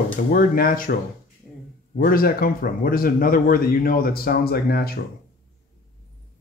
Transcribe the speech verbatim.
The word natural, where does that come from? What is another word that you know that sounds like natural?